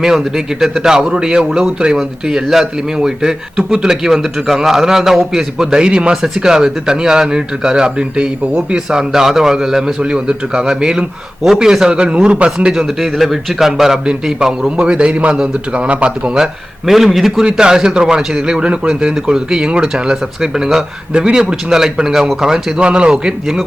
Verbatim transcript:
வந்துட்டு கிட்டத்தட்ட அவருடைய உளவுத்துறை வந்துட்டு எல்லாத்துலயுமே போயிட்டு துப்பு துளக்கி வந்துட்டு இருக்காங்க. அதனால தான் ஓபிஎஸ் இப்போ தைரியமா சசிகலா வைத்து தனியாரா நின்றுட்டு இருக்காரு அப்படின்ட்டு இப்போ ஓபிஎஸ் அந்த ஆதரவாளர்கள் எல்லாமே சொல்லி வந்துட்டு இருக்காங்க. மேலும் ஓபிஎஸ் அவர்கள் நூறு பர்சன்டேஜ் வந்துட்டு இதுல வெற்றி காண்பார் அப்படின்ட்டு இப்போ அவங்க ரொம்பவே தைரியமா வந்துட்டு இருக்காங்கன்னா பாத்துக்கோங்க. மேலும் இது குறித்த அரசியல் தொடர்பான செய்திகளை உடனுக்குடன் தெரிந்து கொள்வதற்கு எங்களோட சேனலை சப்ஸ்கிரைப் பண்ணுங்க. இந்த வீடியோ பிடிச்சிருந்தா லைக் பண்ணுங்க. உங்க கமெண்ட்ஸ் எதுவாக இருந்தாலும் ஓகே. எங்க